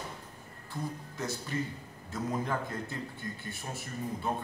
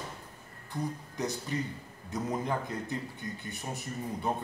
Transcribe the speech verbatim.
tout esprit démoniaque qui, a été, qui, qui sont sur nous. Donc,